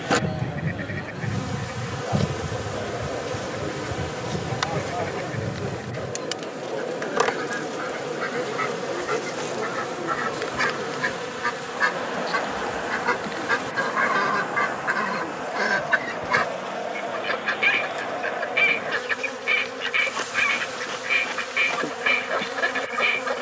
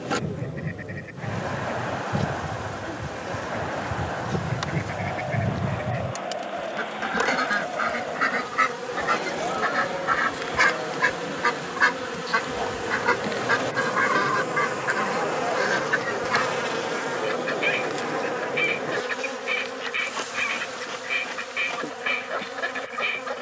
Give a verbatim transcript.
(no speech)